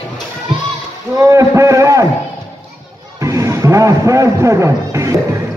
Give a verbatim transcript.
four one. Last five seconds.